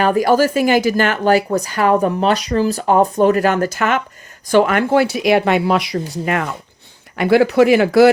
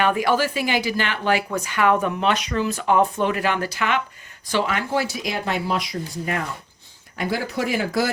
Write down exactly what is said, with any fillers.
Now, the other thing I did not like was how the mushrooms all floated on the top. So I'm going to add my mushrooms now. I'm going to put in a good